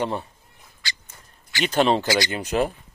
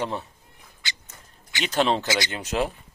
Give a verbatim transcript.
Tamam. Git hanım kalacağım şu.